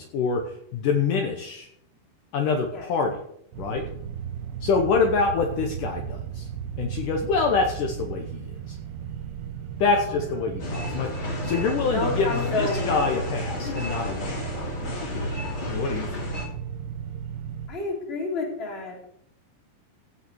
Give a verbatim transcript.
or diminish another yes. party, right? So what about what this guy does? And she goes, well, that's just the way he is. That's just the way he talks. So you're willing to give this guy a pass and not a pass. What do you think? I agree with that.